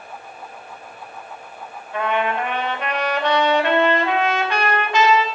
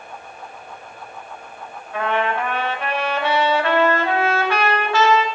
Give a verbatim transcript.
(no speech)